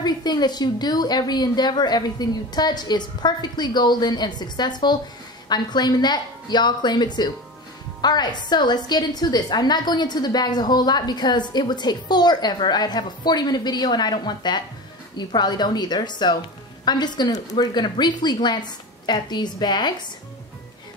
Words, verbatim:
Everything that you do, every endeavor, everything you touch is perfectly golden and successful. I'm claiming that. Y'all claim it too. Alright, so let's get into this. I'm not going into the bags a whole lot because it would take forever. I'd have a forty minute video and I don't want that. You probably don't either. So I'm just gonna, we're gonna briefly glance at these bags.